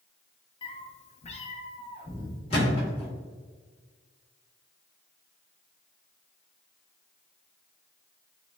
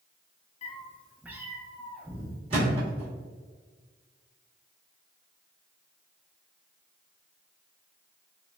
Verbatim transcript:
(no speech)